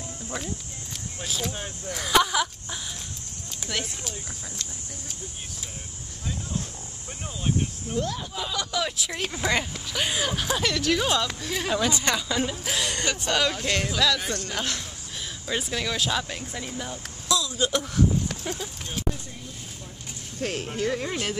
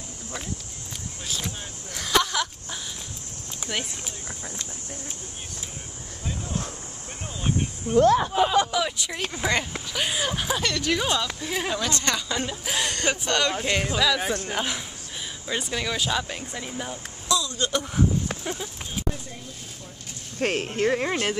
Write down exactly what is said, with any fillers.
Important? Can they see our friends back there? I know. But no, like there's no... Whoa! Tree branch! Did you go up? I went down. That's so okay, that's actually. Enough. We're just gonna go shopping because I need milk. Okay, here Erin is.